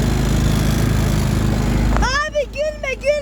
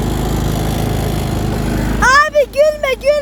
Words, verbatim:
Abi gülme gülme.